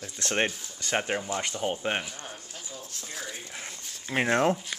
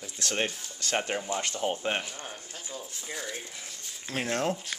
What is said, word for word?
So they sat there and watched the whole thing. Oh, that's a little scary. You know?